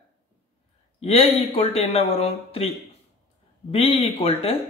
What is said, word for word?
A equal to என்ன வரும் three, B equal to